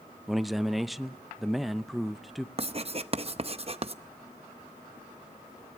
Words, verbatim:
On examination, the man proved to